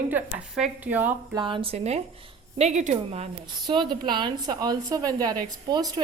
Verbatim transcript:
to affect your plants in a negative manner. So the plants also, when they are exposed to